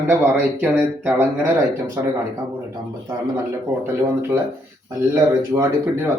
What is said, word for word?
നല്ല വെറൈറ്റിയാണ്, തിളങ്ങണ ഒരു ഐറ്റംസാണ് കാണിക്കാൻ പോകുന്നത് കേട്ടോ. അമ്പത്താറിന് നല്ല കോട്ടണിൽ വന്നിട്ടുള്ള നല്ല റെജുവാടി പ്രിന്റിൽ